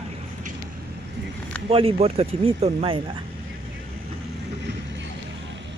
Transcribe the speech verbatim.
บริบทก็ที่มีต้นไม้ละ